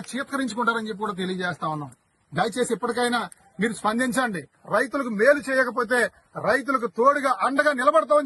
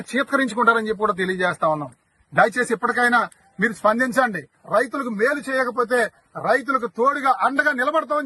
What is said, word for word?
చేత్కరించుకుంటారని చెప్పి కూడా తెలియజేస్తా ఉన్నాం. దయచేసి ఇప్పటికైనా మీరు స్పందించండి. రైతులకు మేలు చేయకపోతే రైతులకు తోడుగా అండగా నిలబడతాం.